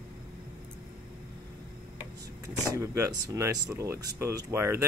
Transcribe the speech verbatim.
So you can see we've got some nice little exposed wire there.